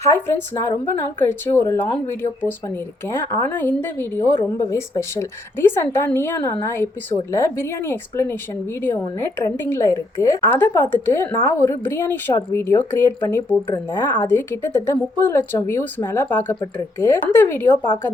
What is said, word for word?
Hi friends, நான் ரொம்ப நாள் கழித்து ஒரு லாங் வீடியோ போஸ்ட் பண்ணியிருக்கேன். ஆனால் இந்த வீடியோ ரொம்பவே ஸ்பெஷல். ரீசெண்டாக நீயா நானா எபிசோடில் பிரியாணி எக்ஸ்பிளனேஷன் வீடியோ ஒன்று ட்ரெண்டிங்கில் இருக்குது. அதை பார்த்துட்டு நான் ஒரு பிரியாணி ஷார்ட் வீடியோ கிரியேட் பண்ணி போட்டிருந்தேன். அது கிட்டத்தட்ட முப்பது லட்சம் வியூஸ் மேலே பார்க்கப்பட்டிருக்கு. அந்த வீடியோ பார்க்க